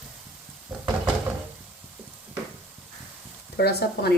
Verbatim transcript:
थोड़ा सा पानी